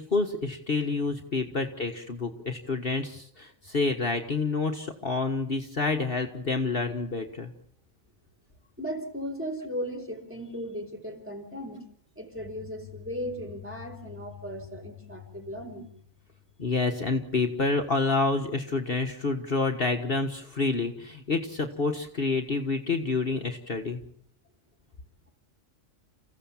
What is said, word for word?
Schools still use paper textbook. Students say writing notes on the side help them learn better. But schools are slowly shifting to digital content. It reduces weight in bags and offers uh, interactive learning. Yes, and paper allows students to draw diagrams freely. It supports creativity during study.